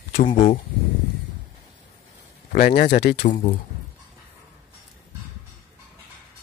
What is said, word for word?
jumbo, plannya jadi jumbo.